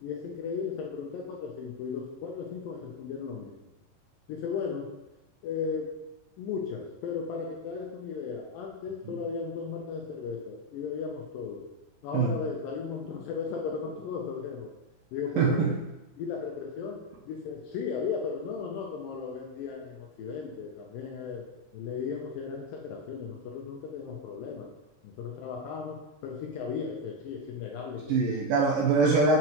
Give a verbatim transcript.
Y es increíble, o sea, pregunté cuatro o cinco, y los cuatro o cinco me respondieron lo mismo. Dice, bueno, eh, muchas, pero para que te hagas una idea, antes solo había dos marcas de cervezas y bebíamos todos. Ahora ves, hay un montón de cerveza, pero no todos bebemos. Digo, ¿y la represión? Dice, sí, había, pero no, no como lo vendían en Occidente. También eh, leíamos que eran exageraciones, nosotros nunca teníamos problemas. Nosotros trabajamos, pero sí que había, que sí, es innegable. Sí, claro, pero eso era